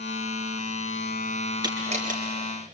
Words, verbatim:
(no speech)